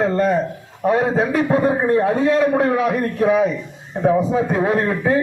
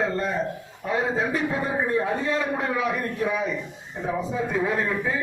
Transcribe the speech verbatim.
அல்ல, அவரை தண்டிப்பதற்கு நீ அதிகாரமுடையவனாக இருக்கிறாய் என்ற வசனத்தை ஓதிவிட்டு